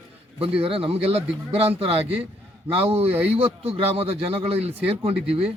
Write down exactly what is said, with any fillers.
ಬಂದಿದ್ದಾರೆ. ನಮಗೆಲ್ಲ ದಿಗ್ಭ್ರಾಂತರಾಗಿ ನಾವು ಐವತ್ತು ಗ್ರಾಮದ ಜನಗಳು ಇಲ್ಲಿ ಸೇರ್ಕೊಂಡಿದ್ದೀವಿ.